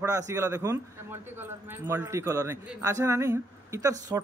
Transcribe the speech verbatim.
थोड़ा आसी गला देखुन मल्टी कलर मल्टी कलर नहीं। अच्छा नानी इतर शॉर्ट